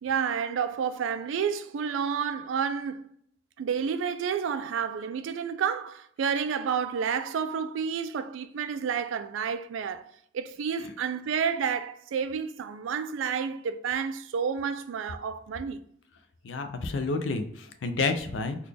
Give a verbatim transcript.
Yeah, and uh, for families who learn on daily wages or have limited income, hearing about lakhs of rupees for treatment is like a nightmare. It feels unfair that saving someone's life depends so much mo- of money. Yeah, absolutely. And that's why